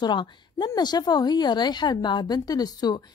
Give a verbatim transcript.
بسرعة. لما شافها وهي رايحة مع بنت للسوق